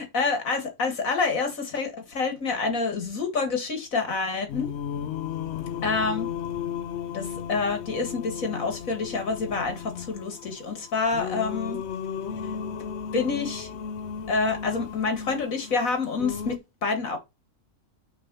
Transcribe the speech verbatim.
Äh, als, als allererstes fäll- fällt mir eine super Geschichte ein. Ähm, das, äh, die ist ein bisschen ausführlicher, aber sie war einfach zu lustig. Und zwar ähm, bin ich, äh, also mein Freund und ich, wir haben uns mit beiden